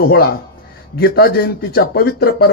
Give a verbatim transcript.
सोहळा गीता जयंतीच्या पवित्र